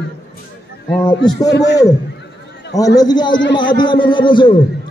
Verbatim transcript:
score board और लगी आज में हाथी में